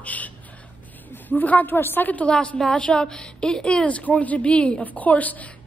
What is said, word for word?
Moving on to our second to last matchup, it is going to be, of course,